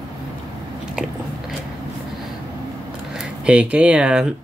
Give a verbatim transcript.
Thì cái